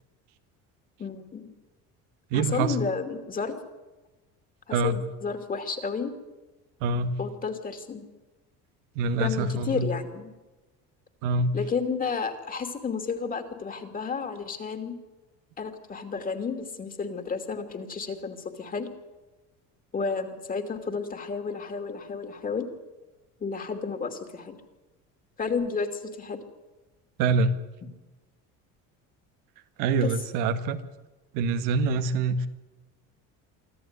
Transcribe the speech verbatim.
إمم. ايه اللي حصل حصل؟ ظرف، حصل اه. ظرف وِحِش أوي اه. وبطّلت أرسم. ده من للأسف كتير والله. يعني. اه. لكن حصة الموسيقى بقى كنت باحبها علشان أنا كنت باحب أغني، بس ميس المدرسة ما كانتش شايفة إن صوتي حلو، ومن ساعتها فضلت أحاول، أحاول، أحاول، أحاول لحد ما بقى صوتي حلو. فعلًا دلوقتي صوتي حلو. فعلا. ايوه بس بس. عارفة، بالنسبة لنا مثلا